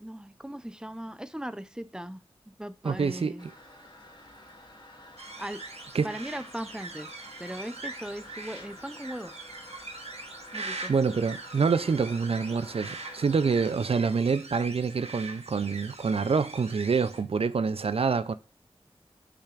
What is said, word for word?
No, ¿cómo se llama? Es una receta. Pa- pa- Ok, sí. eh, al- ¿Qué? para mí era pan francés, pero es eso, es hue- eh, pan con huevo. Muy rico. Bueno, pero no lo siento como un almuerzo eso. Siento que, o sea, el omelette para mí tiene que ir con, con, con arroz, con fideos, con puré, con ensalada, con...